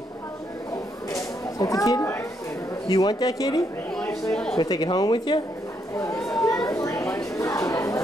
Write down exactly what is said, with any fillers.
Is that the kitty? You want that kitty? You want to take it home with you?